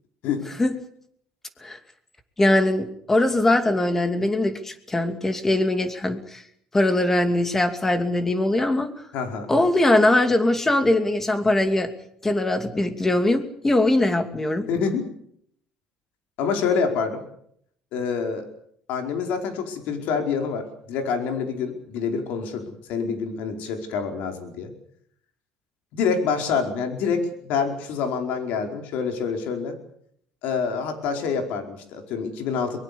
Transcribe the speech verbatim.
Yani orası zaten öyle, hani benim de küçükken keşke elime geçen paraları hani şey yapsaydım dediğim oluyor ama oldu yani, harcadım. Ama şu an elime geçen parayı kenara atıp biriktiriyor muyum? Yok, yine yapmıyorum. Ama şöyle yapardım. Ee, annemin zaten çok spiritüel bir yanı var. Direkt annemle bir gün birebir konuşurdum. Seni bir gün hani dışarı çıkarmam lazım diye. Direkt başlardım. Yani direkt ben şu zamandan geldim. Şöyle şöyle şöyle. Ee, hatta şey yapardım işte, atıyorum iki bin altı